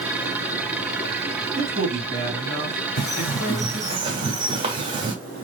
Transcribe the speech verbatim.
This will be bad enough.